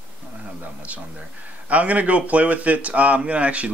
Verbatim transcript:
I don't have that much on there. I'm gonna go play with it. Uh, I'm gonna actually